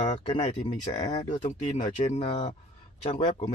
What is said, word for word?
Cái này thì mình sẽ đưa thông tin ở trên trang web của mình.